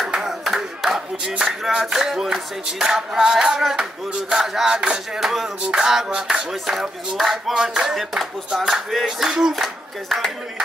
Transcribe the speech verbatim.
Papo de imigrante, vou me sentir na praia grande. Ouro da Jade, Gerando, Bucágua. Oi, selfies no iPhone, depois postar no Face. Questão de